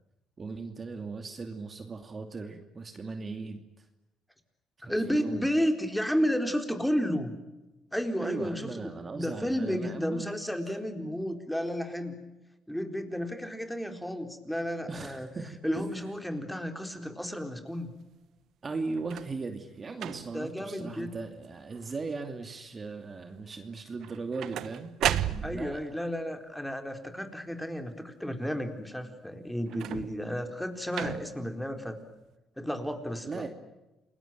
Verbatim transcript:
ومين تاني الممثل؟ مصطفى خاطر وسليمان عيد. كان البيت فيلم. بيتي يا عم، ده انا شفت كله. ايوه ايوه ايوه يا انا عم، شفته. انا انا ده قصدي على فيلم انا ج- ده بحب. مسلسل جامد موت. لا لا لا حلو. البيت بيت ده انا فاكر حاجه تانية خالص. لا لا لا ده اللي هو مش هو كان بتاع قصه القصر المسكون. ايوه هي دي يا عم، انا ده استغربت جامد بصراحه انت جدا. ازاي يعني مش مش مش للدرجه دي فاهم. لا ايوه ايوه لا. لا لا لا انا انا افتكرت حاجه تانية. انا افتكرت برنامج مش عارف ايه البيت بيتي ده. انا افتكرت شبه اسم برنامج فاتلخبطت بس لا لا.